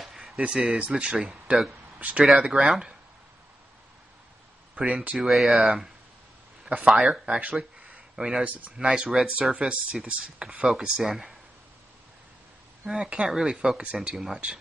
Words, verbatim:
This is literally dug straight out of the ground, put into a uh, a fire actually, and we notice it's a nice red surface. See if this can focus in. I can't really focus in too much.